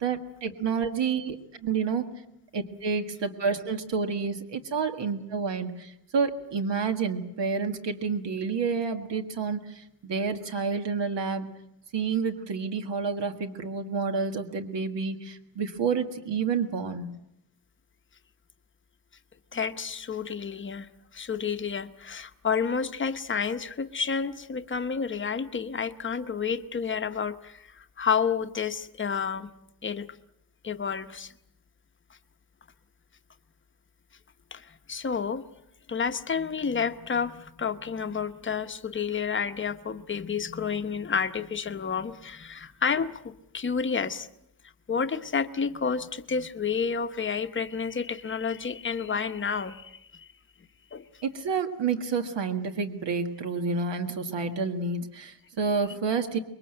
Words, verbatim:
The technology and you know ethics, the personal stories, it's all intertwined. So imagine parents getting daily A I updates on their child in a lab, seeing the three D holographic role models of their baby before it's even born. That's surreal, surreal, almost like science fiction's becoming reality. I can't wait to hear about how this uh, it evolves. So, last time we left off talking about the surreal idea of babies growing in artificial warmth. I'm cu- curious, what exactly caused this way of A I pregnancy technology and why now? It's a mix of scientific breakthroughs, you know, and societal needs. So first,